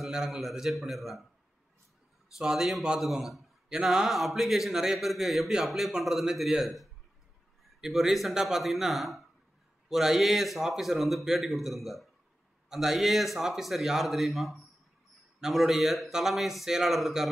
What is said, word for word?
சில நேரங்களில் ரிஜெக்ட் பண்ணிடுறாங்க. ஸோ அதையும் பார்த்துக்கோங்க. ஏன்னா அப்ளிகேஷன் நிறைய பேருக்கு எப்படி அப்ளை பண்ணுறதுன்னே தெரியாது. இப்போ ரீசெண்டாக பார்த்தீங்கன்னா ஒரு ஐஏஎஸ் ஆஃபீஸர் வந்து பேட்டி கொடுத்துருந்தார். அந்த ஐஏஎஸ் ஆஃபீஸர் யார் தெரியுமா? நம்மளுடைய தலைமை செயலாளர் இருக்கார்